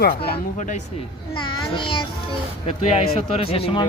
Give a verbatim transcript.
লামু ফটাইছি না আমি আছি তুই আইছো তোরে সে সময়